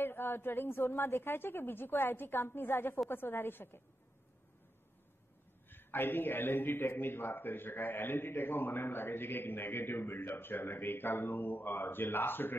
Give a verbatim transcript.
Trading ઝોનમાં દેખાય છે કે બીજી કોઈ આઈટી કંપનીઝ આજે ફોકસ વધારી શકે? I think L and T ટેકની જ વાત કરી શકાય. એલ એન્ડ ટી ટેકમાં મને એમ લાગે છે કે એક નેગેટિવ બિલ્ડઅપ છે અને ગઈકાલનું જે લાસ્ટ